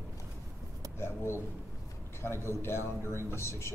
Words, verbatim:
that will kind of go down during the six